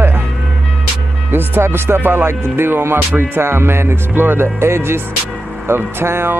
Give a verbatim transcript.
This is the type of stuff I like to do on my free time, man. Explore the edges of town.